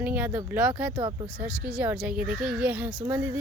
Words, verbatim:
नहीं यादव ब्लॉग है तो आप लोग सर्च कीजिए और जाइए देखिए। ये हैं सुमन दीदी।